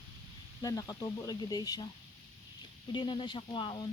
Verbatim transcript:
Wala, nakatubo lagi day siya. Pwede na na siya kuhaon.